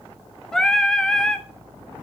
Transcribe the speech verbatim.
(no speech)